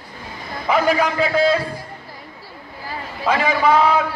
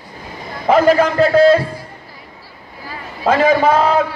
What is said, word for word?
All the competitors on your mark.